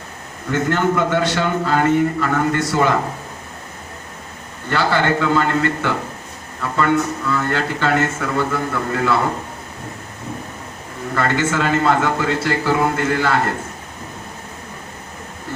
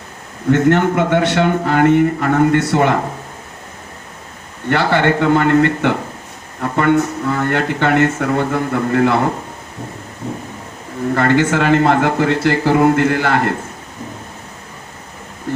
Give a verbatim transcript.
विज्ञान प्रदर्शन आणि आनंदी सोहळा या कार्यक्रमानिमित्त आपण या ठिकाणी सर्वजण जमलेलो आहोत। गाडगे सरांनी माझा परिचय करून दिलेला आहे।